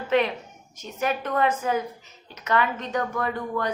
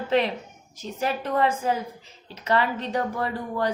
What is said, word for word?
She said to herself, "It can't be the bird who was